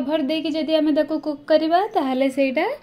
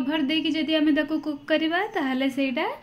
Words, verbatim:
भर देकी जदि आमे ताको कुक करबा ताहले सेटा